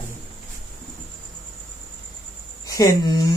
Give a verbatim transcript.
เห็น